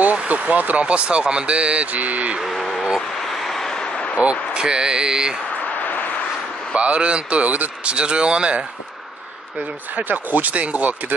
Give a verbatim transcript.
또 고등학교랑 버스 타고 가면 되지요. 오케이. 마을은 또 여기도 진짜 조용하네. 좀 살짝 고지대인 것 같기도 해.